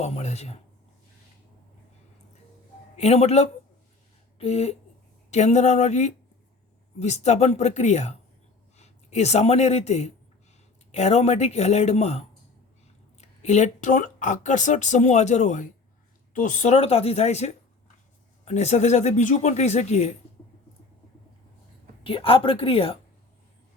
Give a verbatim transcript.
જોવા મળે છે. એનો મતલબ કે કેન્દ્રવાળી વિસ્થાપન પ્રક્રિયા એ સામાન્ય રીતે એરોમેટિક હેલાઇડમાં ઇલેક્ટ્રોન આકર્ષક સમૂહ હાજર હોય તો સરળતાથી થાય છે. અને સાથે સાથે બીજું પણ કહી શકીએ કે આ પ્રક્રિયા